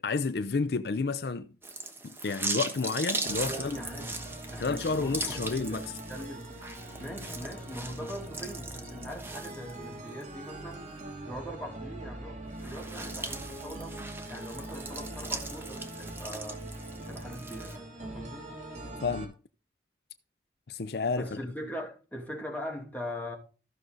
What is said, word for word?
عايز الايفنت يبقى ليه مثلا يعني وقت معين اللي هو خلال خلال شهر ونص شهرين ماكس. ماشي ماشي ما هو ده برضه زي بس انت عارف حاجه زي الاولمبياد دي مثلا بيقعد اربع سنين يعملوها دلوقتي يعني بعد اول يعني لو مثلا خلصت اربع شهور هيبقى هتبقى حاجه كبيره. فاهم بس مش عارف بس الفكره الفكره بقى انت